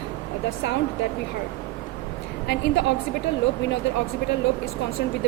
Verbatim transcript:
uh, the sound that we heard. And in the occipital lobe, we know that occipital lobe is concerned with the